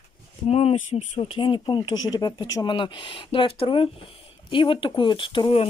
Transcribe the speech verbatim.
По-моему, семьсот. Я не помню тоже, ребят, почем она. Давай вторую. И вот такую вот вторую